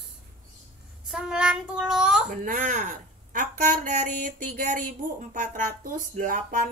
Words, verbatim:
sembilan puluh. Benar. Akar dari tiga ribu empat ratus delapan